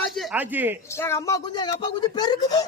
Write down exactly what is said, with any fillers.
ஆச்சு எங்க அம்மா குஞ்சு எங்க அப்பா குஞ்சு பெருக்குது.